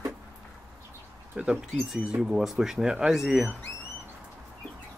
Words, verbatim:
Это птицы из Юго-Восточной Азии.